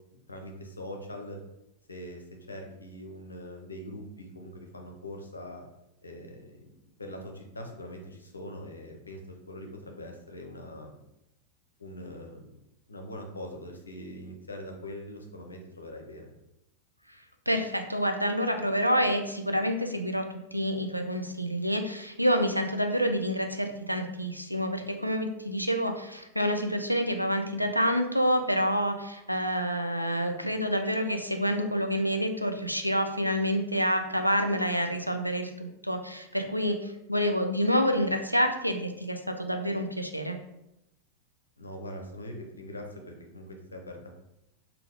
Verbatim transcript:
tramite social, se se cerchi un dei gruppi comunque che fanno corsa, ehm, per la tua città sicuramente ci sono e penso che quello lì potrebbe essere una un una buona cosa. Dovresti iniziare da quello, secondo me ti troverai bene. Perfetto, guarda, allora proverò e sicuramente seguirò tutti i tuoi consigli. Io mi sento davvero di ringraziarti tantissimo perché, come mi- ti dicevo, è una situazione che va avanti da tanto, però eh, credo davvero che seguendo quello che mi hai detto riuscirò finalmente a cavarmela e a risolvere il tutto. Per cui volevo di nuovo ringraziarti e dirti che è stato davvero un piacere. No, guarda, sono io che ti ringrazio perché comunque ti sei aperta